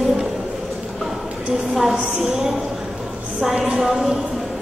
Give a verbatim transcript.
differentiate syndrome